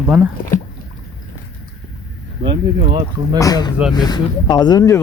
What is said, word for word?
Bana. Ben dedim ha turna geldi zannediyorum. Az önce